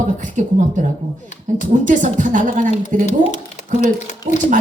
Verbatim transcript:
그렇게 고맙더라고. 온 재산 다 날아가나 있더라도 그걸 꼽지 말.